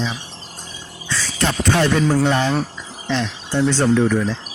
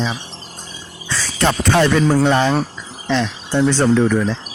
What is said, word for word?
ครับกลับไทยเป็นเมืองล้างอ่ะท่านผู้ชมดูดูนะ